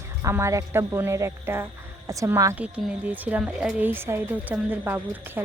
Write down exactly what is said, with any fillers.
আমার একটা বোনের একটা আচ্ছা মাকে কিনে দিয়েছিলাম। আর এই সাইড হচ্ছে আমাদের বাবুর খেলা।